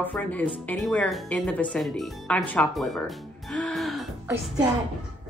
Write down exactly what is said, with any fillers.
Girlfriend is anywhere in the vicinity, I'm chopped liver. I stacked.